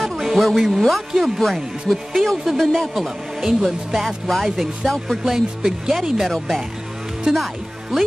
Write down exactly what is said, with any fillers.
where we rock your brains with Fields of the Nephilim, England's fast-rising, self-proclaimed spaghetti metal band. Tonight,